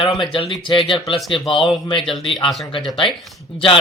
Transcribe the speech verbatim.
में जल्दी छह हज़ार प्लस के भावों में जल्दी आशंका जताई जा